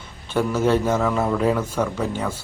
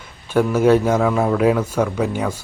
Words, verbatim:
ചെന്ന് കഴിഞ്ഞാലാണ് അവിടെയാണ് സർബന്യാസ്.